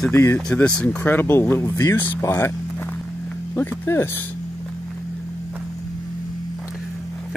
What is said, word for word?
to the to this incredible little view spot. Look at this.